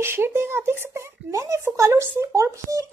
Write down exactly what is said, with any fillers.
Shade देगा। आप देख सकते हैं मैंने फुकालो से और भी